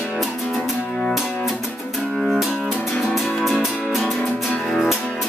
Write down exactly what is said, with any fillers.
(no speech)